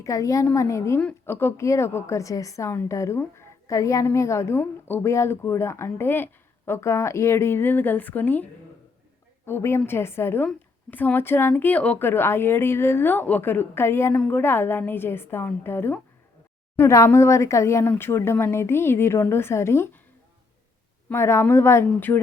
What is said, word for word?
కళ్యాణం అనేది ఒక్కొక్క ఇయర్ ఒక్కొక్కరు చేస్తూ ఉంటారు. కళ్యాణమే కాదు, ఉభయాలు కూడా, అంటే ఒక ఏడు ఇల్లులు కలుసుకొని ఉభయం చేస్తారు. సంవత్సరానికి ఒకరు, ఆ ఏడు ఇళ్ళల్లో ఒకరు కళ్యాణం కూడా అలానే చేస్తూ ఉంటారు. రాముల వారి కళ్యాణం చూడడం అనేది ఇది రెండోసారి. మా రాముల వారిని చూడ